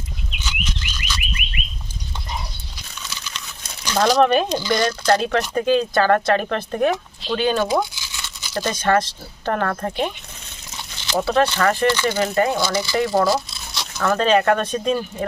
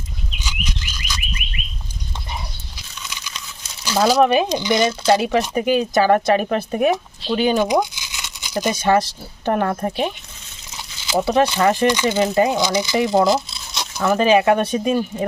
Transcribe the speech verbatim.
ভালোভাবে বেলের চারিপাশ থেকে এই চারার চারিপাশ থেকে কুড়িয়ে নেব যাতে শ্বাসটা না থাকে। কতটা শ্বাস হয়েছে বেলটায়, অনেকটাই বড়। আমাদের একাদশীর দিন